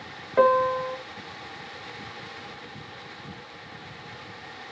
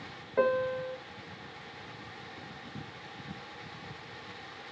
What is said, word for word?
(no speech)